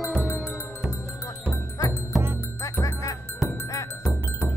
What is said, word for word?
(no speech)